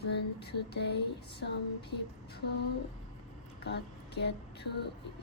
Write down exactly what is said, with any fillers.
When today some people got get to